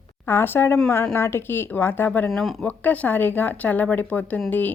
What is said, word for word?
ఆషాఢం నాటికి వాతావరణం ఒక్కసారిగా చల్లబడిపోతుంది.